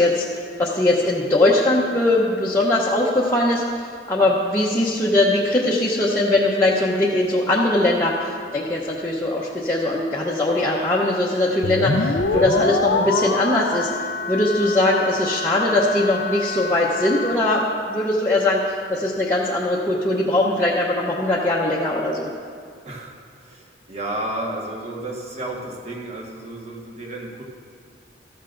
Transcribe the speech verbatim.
Jetzt, was dir jetzt in Deutschland äh, besonders aufgefallen ist, aber wie siehst du denn, wie kritisch siehst du es denn, wenn du vielleicht so einen Blick in so andere Länder, ich denke jetzt natürlich so auch speziell so an gerade Saudi-Arabien, so, das sind natürlich Länder, wo das alles noch ein bisschen anders ist. Würdest du sagen, es ist schade, dass die noch nicht so weit sind, oder würdest du eher sagen, das ist eine ganz andere Kultur, die brauchen vielleicht einfach noch mal hundert Jahre länger oder so? Ja, also das ist ja auch das Ding, also so, so deren